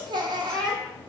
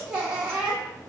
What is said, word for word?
(no speech)